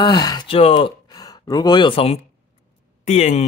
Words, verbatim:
唉，就如果有从电